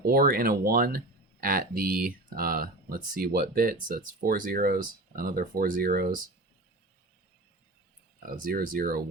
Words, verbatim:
or in a one at the, uh, let's see what bit, so it's four zeros, another four zeros, uh, zero, zero,